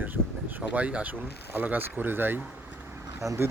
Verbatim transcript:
জন্য সবাই আসুন, ভালো কাজ করে যাই।